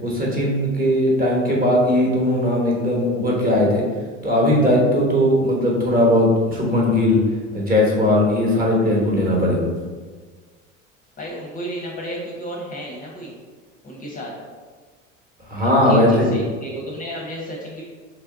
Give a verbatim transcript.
वो सचिन के टाइम के बाद ये दोनों नाम एकदम उभर के आए थे। तो अभी दायित्व तो मतलब थोड़ा बहुत शुभमन गिल, जायसवाल, ये सारे प्लेयर को लेना पड़ेगा। भाई उनको ही लेना पड़ेगा क्योंकि और है ना कोई उनके साथ। हाँ एक चीज से वैसे। देखो तुमने अब जैसे सचिन की